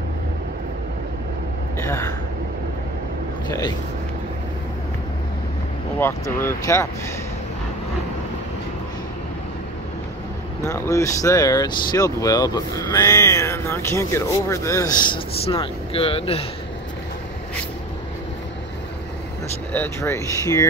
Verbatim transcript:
Yeah. Okay. We'll walk the rear cap. Not loose there, it's sealed well, but man, I can't get over this. It's not good. There's an edge right here.